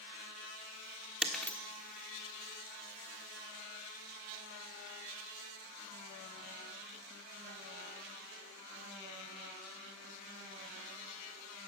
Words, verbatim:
(no speech)